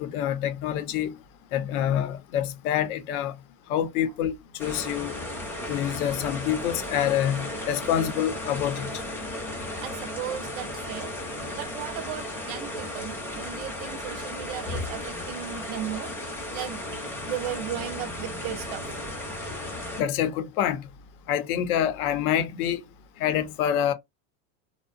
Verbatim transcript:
to uh, technology that uh, that's bad at uh, how people choose you to use. Uh, some peoples are uh, responsible about it. I suppose that's fair. But what about young people? Do you think social media is affecting them more? Like they were growing up with their stuff. That's a good point. I think uh, I might be headed for a